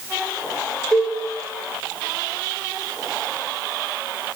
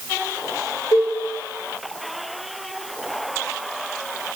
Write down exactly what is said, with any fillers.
(no speech)